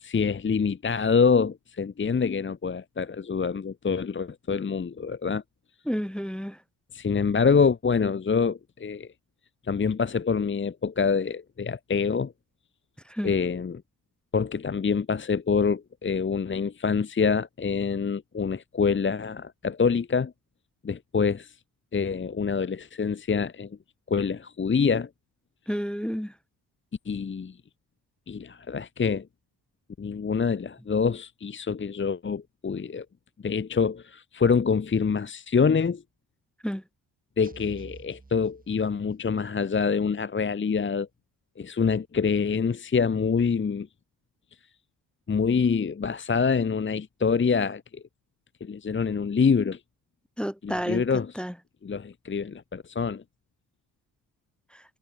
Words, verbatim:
si es limitado, se entiende que no pueda estar ayudando a todo el resto del mundo, ¿verdad? Ujú. Sin embargo, bueno, yo eh, también pasé por mi época de, de ateo, Mm. eh, porque también pasé por eh, una infancia en una escuela católica, después eh, una adolescencia en escuela judía, Mm. y, y la verdad es que ninguna de las dos hizo que yo pudiera. De hecho, fueron confirmaciones Mm. de que esto iba mucho más allá de una realidad. Es una creencia muy, muy basada en una historia que, que leyeron en un libro. Y los Total, libros total. los escriben las personas.